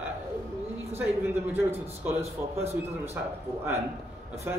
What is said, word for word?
Uh, you can say even the majority of the scholars, for a person who doesn't recite the Quran, a